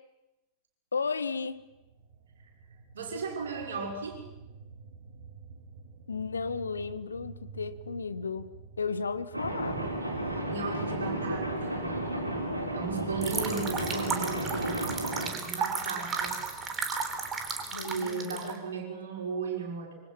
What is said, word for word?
Oi! Você já comeu nhoque? Não lembro de ter comido. Eu já ouvi falar. Nhoque de batata. É uns bolinhos assim, de batata. E dá pra comer com molho.